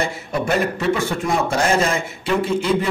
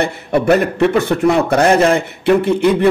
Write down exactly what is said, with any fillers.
और ballot paper से चुनाव कराया जाए, क्योंकि ईवीएम